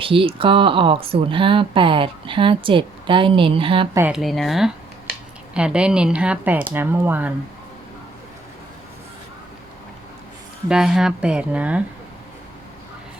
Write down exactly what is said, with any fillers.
พิก็ออกศูนย์ห้าแปดห้าเจ็ดได้เน้นห้าแปดเลยนะแอดได้เน้นห้าแปดนะเมื่อวานได้ห้าแปดนะ